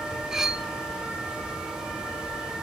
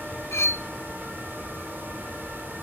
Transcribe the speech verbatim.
(no speech)